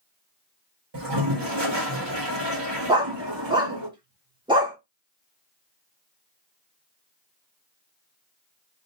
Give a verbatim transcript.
(no speech)